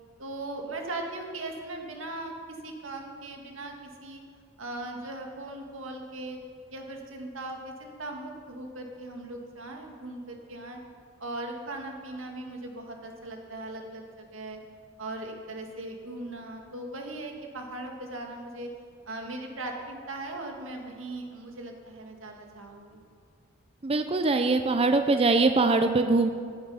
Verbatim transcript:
तो मैं चाहती हूँ कि ऐसे में बिना किसी काम के, बिना किसी अ, जो है फ़ोन कॉल के या फिर चिंता के, चिंता मुक्त होकर के हम लोग जाएँ, घूम कर के आएँ। और खाना-पीना भी मुझे बहुत अच्छा लगता है, अलग-अलग जगह और एक तरह से घूमना। तो वही है कि पहाड़ों पे जाना मुझे अ, मेरी प्राथमिकता है और मैं वहीं मुझे लगता है मैं ज़्यादा चाहूँगी। बिल्कुल जाइए, पहाड़ों पे जाइए, पहाड़ों पे घूम